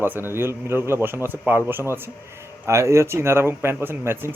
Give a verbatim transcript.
আছে, রিয়েল মিররগুলো বসানো আছে, পার্ল বসানো আছে। আর এই হচ্ছে ইনার এবং প্যান্ট পাচ্ছেন ম্যাচিং